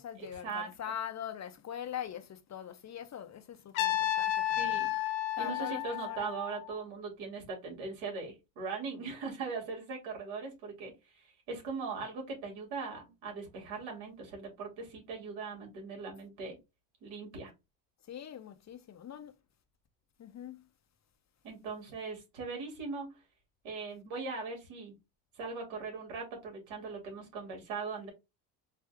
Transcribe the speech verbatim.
llegan cansados, la escuela y eso es todo. Sí, eso, eso es súper importante también. Sí. Y no sé si tú has notado, ahora todo el mundo tiene esta tendencia de running, o sea, de hacerse corredores, porque es como algo que te ayuda a, a despejar la mente. O sea, el deporte sí te ayuda a mantener la mente limpia. Sí, muchísimo. No, no. Uh-huh. Entonces, chéverísimo. Eh, voy a ver si salgo a correr un rato aprovechando lo que hemos conversado.